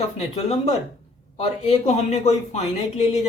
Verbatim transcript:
of natural number और ए को हमने कोई फाइनाइट ले लिया